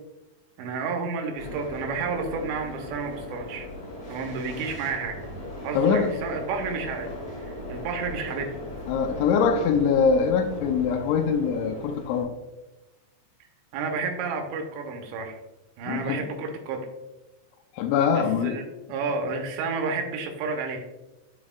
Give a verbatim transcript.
انا اه هما اللي بيصطادوا، انا بحاول اصطاد معاهم بس انا ما بصطادش، هو ما بيجيش معايا حاجه طب اصلا. انا البحر مش عارف، البحر مش حاببني. آه، طب ايه رايك في ال- ايه رايك في ال- هوايه ال- كره القدم؟ انا بحب العب كره قدم بصراحه، انا بتحب بحب كره القدم. تحبها بس امال؟ اه بس انا ما بحبش اتفرج عليها.